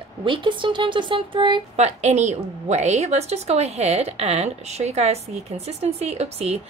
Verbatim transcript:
weakest in terms of scent through. But anyway, let's just go ahead and show you guys the consistency. Oopsie.